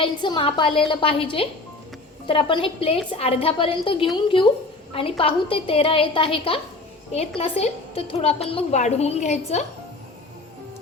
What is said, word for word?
चं माप आलेलं पाहिजे. तर आपण हे प्लेट्स अर्ध्यापर्यंत घेऊन घेऊ आणि पाहू ते तेरा येत आहे का. येत नसेल तर थोडं आपण मग वाढवून घ्यायचं.